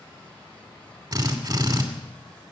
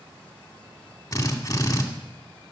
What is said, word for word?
(no speech)